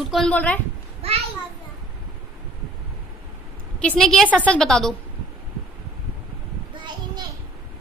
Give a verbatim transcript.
कौन बोल रहा है? किसने किया? सच सच बता दो।